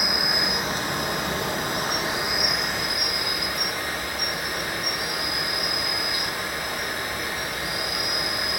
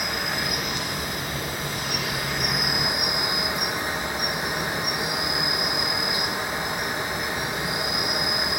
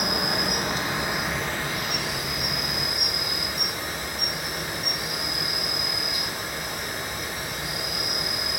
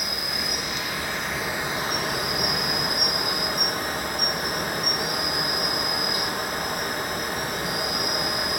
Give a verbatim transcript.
(no speech)